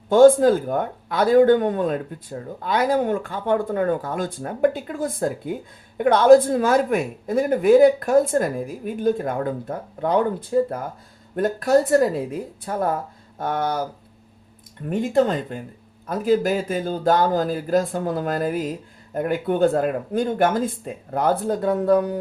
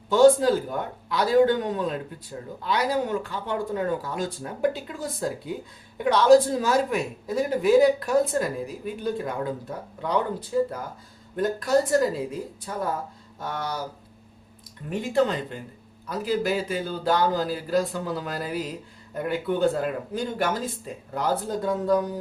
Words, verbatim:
పర్సనల్గా ఆ దేవుడే మమ్మల్ని నడిపించాడు, ఆయన మమ్మల్ని కాపాడుతున్నాడు ఒక ఆలోచన. బట్ ఇక్కడికి వచ్చేసరికి ఇక్కడ ఆలోచనలు మారిపోయాయి. ఎందుకంటే వేరే కల్చర్ అనేది వీటిలోకి రావడంతో రావడం చేత వీళ్ళ కల్చర్ అనేది చాలా మిళితం అయిపోయింది. అందుకే బేతేలు, దాను అనే విగ్రహ సంబంధమైనవి అక్కడ ఎక్కువగా జరగడం మీరు గమనిస్తే రాజుల గ్రంథం